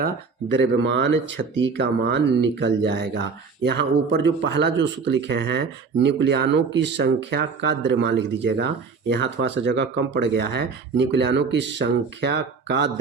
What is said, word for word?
द्रव्यमान क्षति का मान निकल जाएगा। यहाँ ऊपर जो पहला जो सूत्र लिखे हैं न्यूक्लियनों की संख्या का द्रव्यमान लिख दीजिएगा। यहाँ थोड़ा सा जगह कम पड़ गया है। न्यूक्लियनों की संख्या का